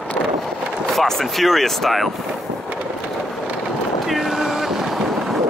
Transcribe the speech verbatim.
Fast and Furious style.